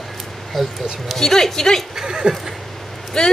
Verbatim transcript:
はい、いたします。ひどいひどい